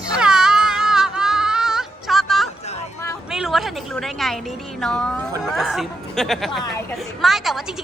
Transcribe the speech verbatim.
ชอบปะไม่รู้ว่าเทนนิครู้ได้ไงดีๆเนาะคนมากระซิบไม่แต่ว่าจริง